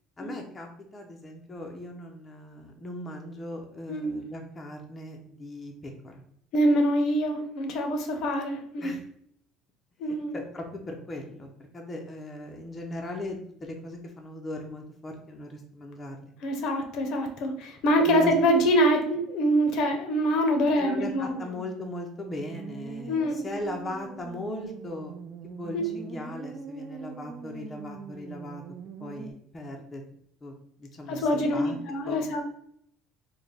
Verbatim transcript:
A me capita, ad esempio, io non non mangio, Mh. uhm, la carne di pecora. Nemmeno io, non ce la posso fare. Mh. Mh. Per proprio per quello, perché ade ehm, in generale tutte le cose che fanno odori molto forti io non riesco a mangiarle. Esatto, esatto. Ma anche la Quindi se selvaggina è mhmm, cioè, mhmm, ha un se odore non è fatta boh. molto, molto bene, Mh. se è lavata molto, tipo il cinghiale, se viene lavato, rilavato, rilavato, che poi perde tutto, diciamo, La il sua genuinità, selvatico esa